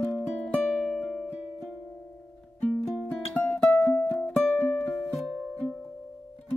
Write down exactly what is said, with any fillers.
(no speech)